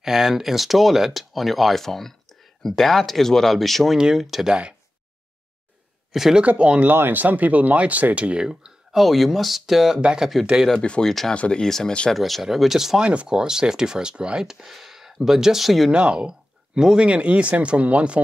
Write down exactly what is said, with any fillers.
and install it on your iPhone. That is what I'll be showing you today. If you look up online, some people might say to you, oh, you must uh, back up your data before you transfer the eSIM, et cetera, et cetera, which is fine, of course, safety first, right? But just so you know, moving an eSIM from one phone